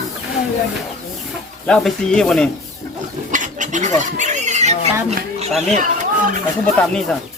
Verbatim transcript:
แล้วเอาไปซีบ่นี่ซีบ่ตามตามนี่แต่คุณบ่ตามนี่ซะ